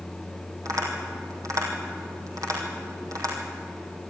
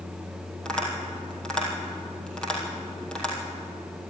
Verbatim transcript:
(no speech)